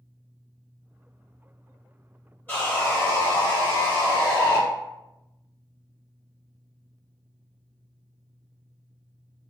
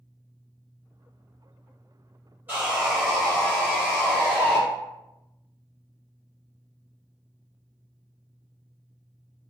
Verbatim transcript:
(no speech)